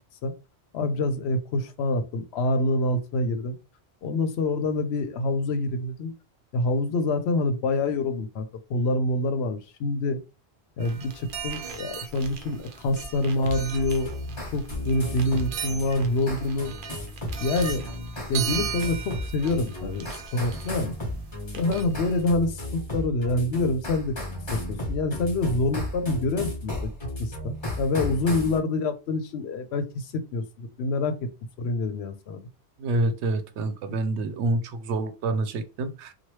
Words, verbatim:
kısa. Abi biraz e, koşu falan attım. Ağırlığın altına girdim. Ondan sonra oradan da bir havuza gireyim dedim. Ya havuzda zaten hani bayağı yoruldum kanka. Kollarım mollarım varmış. Şimdi yani bir çıktım. Ya şu an bütün kaslarım ağrıyor. Çok böyle deli uykum var. Yorgunum. Yani ya günün sonunda çok seviyorum yani spor yapmayı. ama ya kanka böyle bir hani sıkıntılar oluyor. Yani biliyorum sen de fitness yapıyorsun. Yani sen de zorluklar mı görüyor musun mesela fitness'ta? Ya ben uzun yıllardır yaptığın için e, belki hissetmiyorsundur. Bir merak ettim sorayım dedim yani sana. Evet evet kanka ben de onun çok zorluklarını çektim.